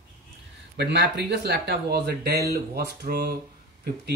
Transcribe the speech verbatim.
But my previous laptop was a Dell Vostro fifty